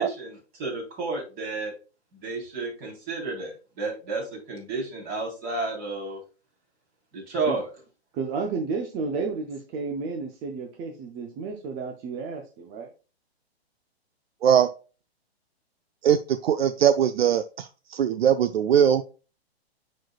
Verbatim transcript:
to the court that they should consider that. That that's a condition outside of the charge. Because unconditional, they would have just came in and said your case is dismissed without you asking, right? Well, if the if that was the if that was the will